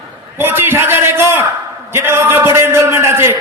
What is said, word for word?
পঁচিশ হাজার একর যেটা ওয়াকফ বোর্ডে এনরোলমেন্ট আছে